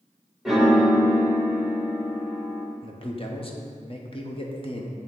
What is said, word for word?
The Blue Devils make people get thin.